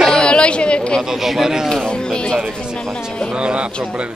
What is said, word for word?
L'orologio perché... Non pensare che si faccia. Non ha problemi.